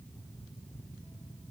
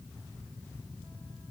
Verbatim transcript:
(no speech)